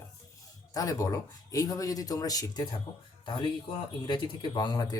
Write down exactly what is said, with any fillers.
তাহলে বলো, এইভাবে যদি তোমরা শিখতে থাকো তাহলে কি কোনো ইংরাজি থেকে বাংলাতে